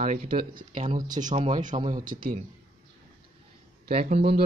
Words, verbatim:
আর এটা এন হচ্ছে সময়, সময় হচ্ছে তিন। তো এখন বন্ধু